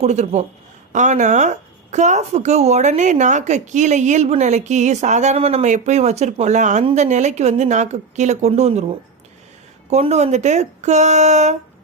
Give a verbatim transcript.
கொடுத்துருப்போம். ஆனால் காஃபுக்கு உடனே நாக்கை கீழே இயல்பு நிலைக்கு சாதாரணமாக நம்ம எப்பயும் வச்சுருப்போம்ல அந்த நிலைக்கு வந்து நாக்கை கீழே கொண்டு வந்துடுவோம். கொண்டு வந்துட்டு க